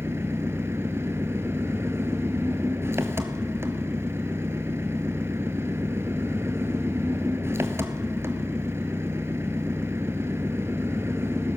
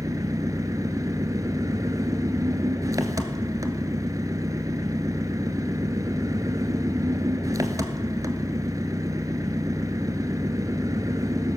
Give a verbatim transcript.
(no speech)